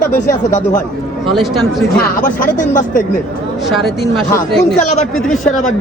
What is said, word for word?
বেশি আছে দাদু ভাই হলস্টাইন ফ্রিজিয়ান আবার সাড়ে তিন মাস প্রেগনেন্ট সাড়ে তিন মাসের প্রেগনেন্ট কোন চালাবাট পৃথিবীর সেরা বাট